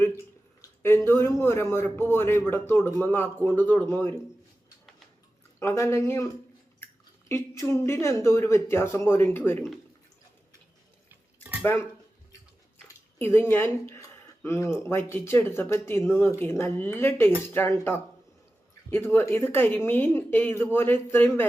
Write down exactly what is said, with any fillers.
എന്തോ ഒരു മുരമുരപ്പ് പോലെ ഇവിടെ തൊടുമ്പോൾ നാക്കുകൊണ്ട് തൊടുമ്പോൾ വരും. അതല്ലെങ്കിൽ ഈ ചുണ്ടിന് എന്തോ ഒരു വ്യത്യാസം പോലെ എനിക്ക് വരും. അപ്പം ഇത് ഞാൻ വറ്റിച്ചെടുത്തപ്പോൾ തിന്ന് നോക്കി, നല്ല ടേസ്റ്റാണ് കേട്ടോ. ഇത് ഇത് കരിമീൻ ഇതുപോലെ ഇത്രയും